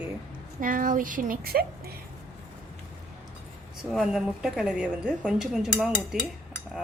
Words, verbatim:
Now we should mix it. So அந்த முட்டை கலவையை வந்து கொஞ்சம் கொஞ்சமாக ஊற்றி